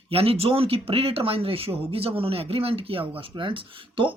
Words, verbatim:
यानी जो उनकी प्री डिटरमाइन रेशियो होगी जब उन्होंने एग्रीमेंट किया होगा स्टूडेंट्स, तो